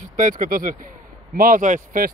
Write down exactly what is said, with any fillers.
teicu, ka tas ir mazais festivāls.